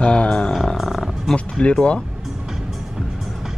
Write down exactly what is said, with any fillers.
uh, most beli ruah